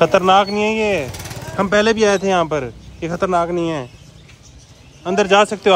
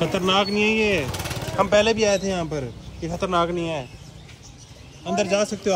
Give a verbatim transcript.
खतरनाक नहीं है ये, हम पहले भी आए थे यहाँ पर, ये खतरनाक नहीं है। अंदर जा सकते हो।